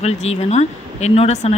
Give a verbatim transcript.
உங்கள் ஜீவனா என்னோட சன